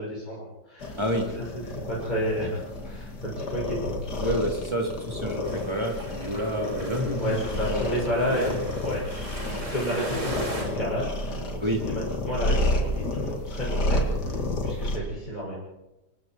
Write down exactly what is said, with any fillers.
descendre. Ah oui. C'est pas très... C'est un petit peu inquiétant. Ouais, bah c'est ça, surtout si on ne fait pas là, tu là, là. Ouais, c'est ça, on n'est pas là et... Ouais. Comme la réponse, carrelage. Oui. Systématiquement, la réponse est très longtemps, puisque ça glisse énormément.